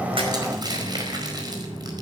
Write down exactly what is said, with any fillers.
(no speech)